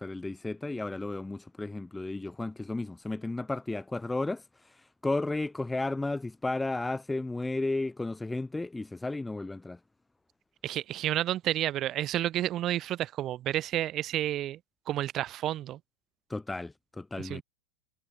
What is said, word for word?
Pero el DayZ y ahora lo veo mucho, por ejemplo, de Illo Juan, que es lo mismo. Se mete en una partida cuatro horas, corre, coge armas, dispara, hace, muere, conoce gente y se sale y no vuelve a entrar. Es que, es que es una tontería, pero eso es lo que uno disfruta, es como ver ese, ese, como el trasfondo. Total, Así, totalmente.